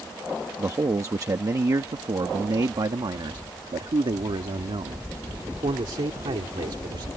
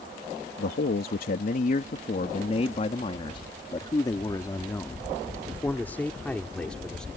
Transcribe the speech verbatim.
The holes, which had many years before been made by the miners, but who they were is unknown, formed a safe hiding place for the